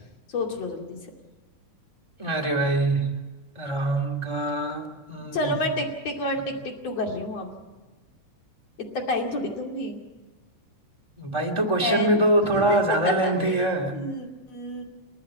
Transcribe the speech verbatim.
सोच लो जल्दी से। अरे भाई, राम का। चलो मैं टिक tick one tick tick two कर रही हूँ अब। इतना टाइम थोड़ी दूंगी। भाई तो क्वेश्चन टेन। भी तो थोड़ा ज्यादा लेंथी है।